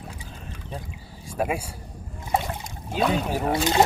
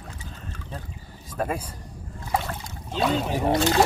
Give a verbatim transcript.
Isda guys. Yun, may huli din.